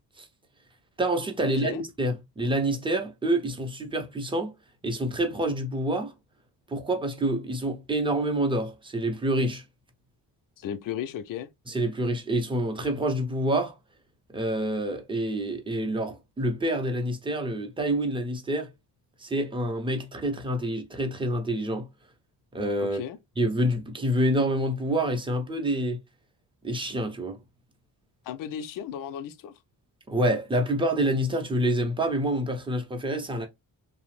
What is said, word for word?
T'as ensuite t'as les Ok. Lannister. Les Lannister, eux, ils sont super puissants et ils sont très proches du pouvoir. Pourquoi? Parce qu'ils ont énormément d'or. C'est les plus riches. C'est les plus riches, ok. C'est les plus riches. Et ils sont très proches du pouvoir. Euh, et et leur, le père des Lannister, le Tywin Lannister, c'est un mec très très intelligent, très très intelligent, euh, Ok. qui veut du, qui veut énormément de pouvoir et c'est un peu des, des chiens, tu vois. Un peu des chiens dans, dans l'histoire? Ouais, la plupart des Lannister, tu les aimes pas, mais moi mon personnage préféré, c'est un Lannister.